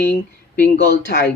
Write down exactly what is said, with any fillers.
Bengal tiger.